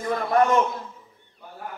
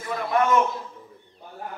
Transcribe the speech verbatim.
Amado,